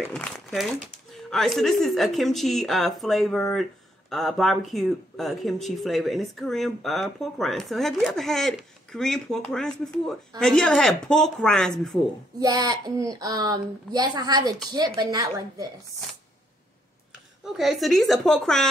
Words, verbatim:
Okay. All right, so this is a kimchi uh, flavored, uh, barbecue uh, kimchi flavor, and it's Korean uh, pork rinds. So have you ever had Korean pork rinds before? Um, have you ever had pork rinds before? Yeah, and, um, yes, I have the chip, but not like this. Okay, so these are pork rinds.